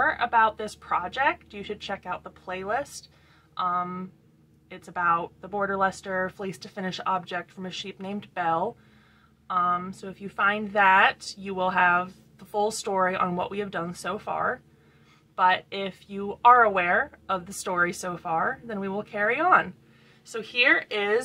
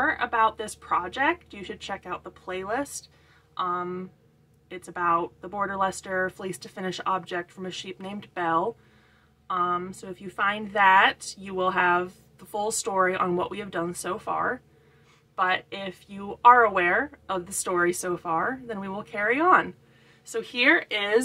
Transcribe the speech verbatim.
about this project, you should check out the playlist. Um, it's about the Border Leicester Fleece to Finish object from a sheep named Belle. Um, so if you find that, you will have the full story on what we have done so far. But if you are aware of the story so far, then we will carry on. So here is